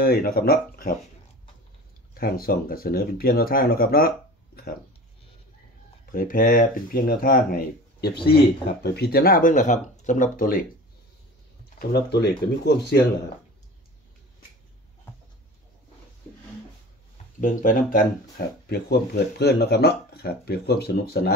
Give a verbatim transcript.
เอ้ยนะครับเนาะครับทางส่องก็เสนอเป็นเพียงแนวทางนะครับเนาะครับเผยแพร่เป็นเพียงแนวทางให้ เอฟ ซี ครับไปพิจารณาเบิ่งล่ะครับสำหรับตัวเลขสำหรับตัวเลขก็มีความเสี่ยงล่ะครับเบิ่งไปนำกันครับเพื่อความเพลิดเพลินนะครับเนาะครับเพื่อความสนุกสนาน